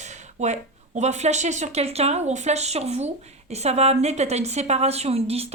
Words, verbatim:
Ouais, on va flasher sur quelqu'un ou on flash sur vous et ça va amener peut-être à une séparation, une distance.